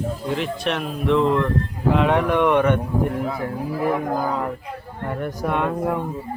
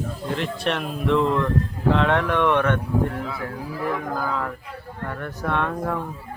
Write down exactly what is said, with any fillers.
திருச்செந்தூர் கடலோரத்தில் செந்தில் நாள் அரசாங்கம்